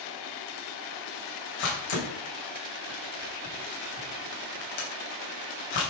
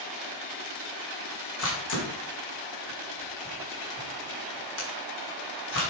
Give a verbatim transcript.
(no speech)